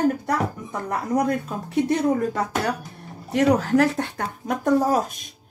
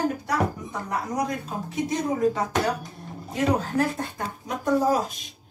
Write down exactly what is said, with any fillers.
نبدا نطلع نوريكم كي ديروا لو باتور. ديروه هنا لتحت ما تطلعوهش